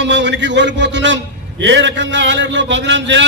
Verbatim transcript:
ఉనికి కోల్పోతున్నాం. ఏ రకంగా ఆలయంలో బదనాం చేయాలి,